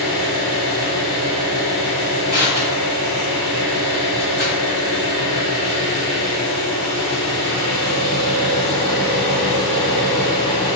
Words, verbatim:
(no speech)